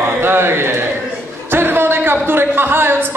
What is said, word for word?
Tak jest. Czerwony kapturek machając